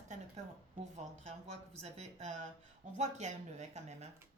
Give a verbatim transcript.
certaines peurs au ventre. Hein. On voit que vous avez, euh, on voit qu'il y a un nœud hein, quand même. Hein.